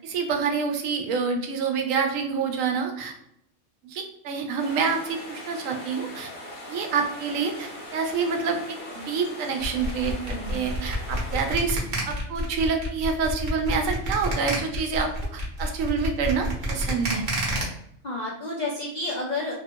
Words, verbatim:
इसी बहाने उसी अ, चीज़ों में गैदरिंग हो जाना, ये कहीं हम मैं आपसे पूछना चाहती हूँ, ये आपके लिए कैसे मतलब एक डीप कनेक्शन क्रिएट करते हैं? आप गैदरिंग्स आपको अच्छी लगती है फेस्टिवल में? ऐसा क्या होता है जो चीज़ें आपको फेस्टिवल में करना पसंद है? हाँ, तो जैसे कि अगर